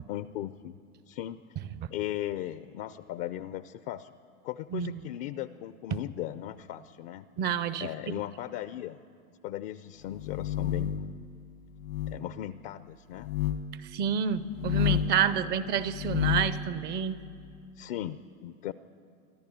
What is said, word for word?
um impulso. Sim. E, nossa, padaria não deve ser fácil. Qualquer coisa que lida com comida não é fácil, né? Não, é difícil. É, e uma padaria, as padarias de Santos, elas são bem é, movimentadas, né? Sim, movimentadas, bem tradicionais também. Sim.